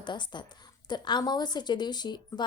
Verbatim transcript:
असतात. तर अमावस्येच्या दिवशी